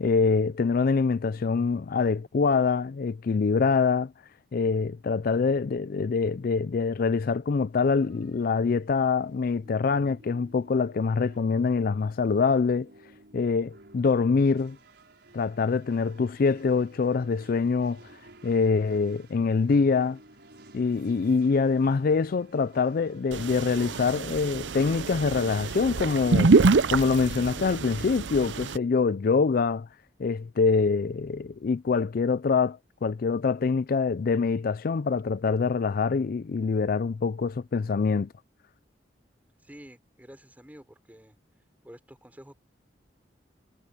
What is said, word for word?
eh, tener una alimentación adecuada, equilibrada, eh, tratar de, de- de- de- de- de realizar como tal la, la dieta mediterránea, que es un poco la que más recomiendan y la más saludable, eh, dormir, tratar de tener tus siete ocho horas de sueño eh, en el día. Y, y- y además de eso, tratar de, de- de realizar eh, técnicas de relajación, como, como lo mencionaste al principio, qué sé yo, yoga, este, y cualquier otra, cualquier otra técnica de, de meditación para tratar de relajar y, y liberar un poco esos pensamientos. Sí, gracias amigo porque por estos consejos